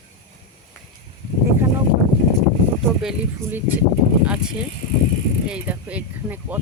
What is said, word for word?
এখানেও দুটো বেলি ফুল আছে। এই দেখো এখানে কত